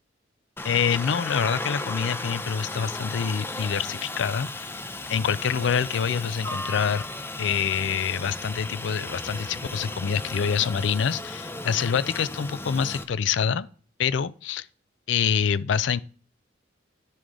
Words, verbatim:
Eh, no, la verdad que la comida aquí en el Perú está bastante di- diversificada. En cualquier lugar al que vayas vas a encontrar eh, bastante tipo de, bastantes tipos de comidas criollas o marinas. La selvática está un poco más sectorizada, pero eh, vas a, en-